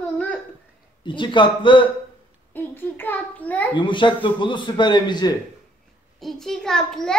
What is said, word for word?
Bunu iki katlı iki katlı yumuşak dokulu süper emici. İki katlı